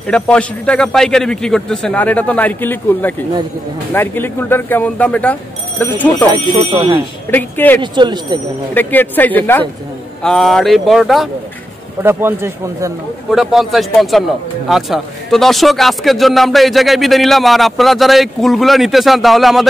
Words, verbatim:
এটা পঁয়ষট্টি টাকা পাইকারি বিক্রি করতেছেন। আর এটা তো নারকেলি কুল নাকি? নারকেলি কুলটার কেমন দাম? এটা এটা তো ছোট ছোট, এটা কি কেট? চল্লিশ টাকা। এটা কেট সাইজের না? আর এই বড়টা ওটা পঞ্চাশ পঞ্চান্ন। ওটা পঞ্চাশ পঞ্চান্ন। আচ্ছা, তো দর্শক আজকের জন্য আমরা এই জায়গায় বিদায় নিলাম। আর আপনারা যারা এই কুলগুলো নিতে চান তাহলে আমাদের